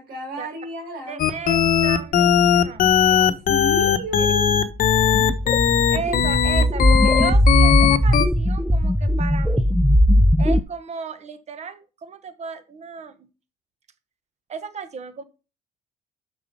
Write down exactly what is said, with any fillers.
Acabaría la esta misma. Dios mío. Esa, esa, porque yo siento esa canción como que para mí es como literal, ¿cómo te puedo? No. Esa canción es como